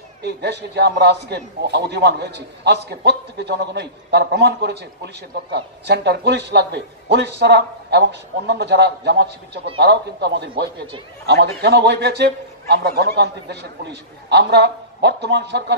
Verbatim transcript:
এই দেশে যে আমরা আজকে উদীয়মান হয়েছি, আজকে প্রত্যেকটি জনগণই তারা প্রমাণ করেছে পুলিশের দরকার, সেন্টার পুলিশ লাগবে। পুলিশ ছাড়া এবং অন্যান্য যারা জামাত শিবির চক্র তারাও কিন্তু আমাদের ভয় পেয়েছে। আমাদের কেন ভয় পেয়েছে? আমরা গণতান্ত্রিক দেশের পুলিশ। আমরা বর্তমান সরকার